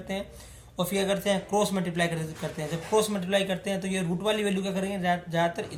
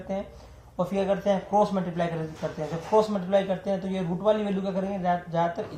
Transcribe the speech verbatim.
करते हैं और फिर क्या करते हैं क्रॉस मल्टीप्लाई करते हैं। जब क्रॉस मल्टीप्लाई करते हैं तो ये रूट वाली वैल्यू क्या करेंगे ज़्यादातर